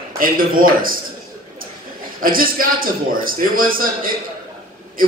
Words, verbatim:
and divorced. I just got divorced. It was a... It,